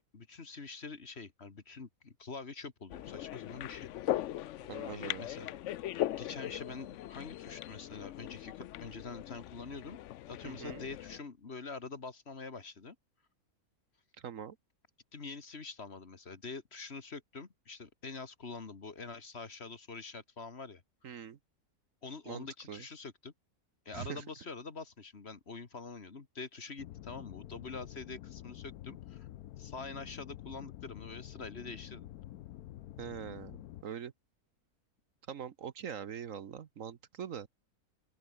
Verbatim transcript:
bütün switchleri şey, yani bütün klavye çöp oluyor. Saçma sapan bir şey. Mesela geçen işte ben hangi tuştu mesela? Önceki önceden bir tane kullanıyordum. Atıyorum mesela D tuşum böyle arada basmamaya başladı. Tamam. Gittim yeni switch de almadım mesela. D tuşunu söktüm. İşte en az kullandım. Bu en aşağı aşağıda soru işareti falan var ya. Hmm. Onun ondaki tuşu söktüm. E arada basıyor, arada basmıyor. Şimdi ben oyun falan oynuyordum. D tuşu gitti, tamam mı? O W A S D kısmını söktüm. Sağ en aşağıda kullandıklarımı böyle sırayla değiştirdim. He, öyle. Tamam, okey abi, eyvallah. Mantıklı da.